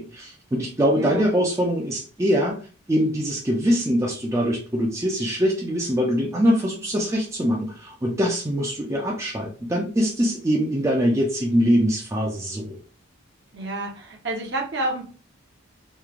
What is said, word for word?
Und ich glaube, ja. deine Herausforderung ist eher eben dieses Gewissen, das du dadurch produzierst, dieses schlechte Gewissen, weil du den anderen versuchst, das recht zu machen. Und das musst du ihr abschalten. Dann ist es eben in deiner jetzigen Lebensphase so. Ja, also ich habe ja auch